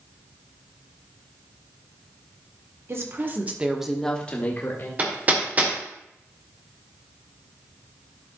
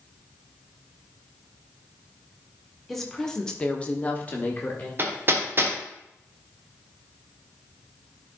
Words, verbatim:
His presence there was enough to make her angry.